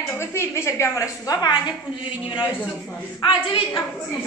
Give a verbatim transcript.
E qui invece abbiamo l'asciugapani, appunto dove venivano le su. Ah, già vi...